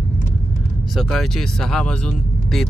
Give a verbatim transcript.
सकाळचे सहा वाजून ते